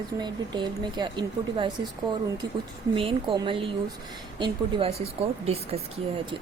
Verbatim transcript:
में डिटेल में क्या इनपुट डिवाइसेस को और उनकी कुछ main commonly use input devices को डिस्कस किया है जी।